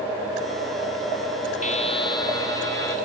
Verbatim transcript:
(no speech)